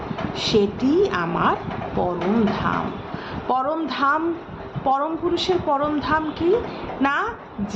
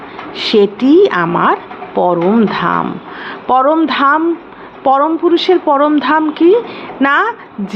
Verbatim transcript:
সেটি আমার পরম ধাম। পরম ধাম, পরম পুরুষের পরম ধাম কি না